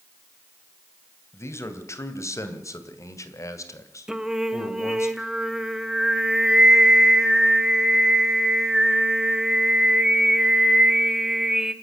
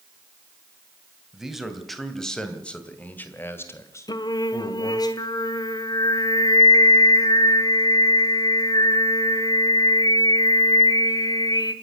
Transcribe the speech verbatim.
These are the true descendants of the ancient Aztecs, who were once